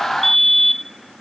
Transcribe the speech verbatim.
(no speech)